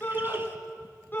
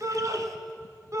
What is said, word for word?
(no speech)